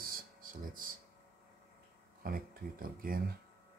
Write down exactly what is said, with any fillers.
So let's connect to it again.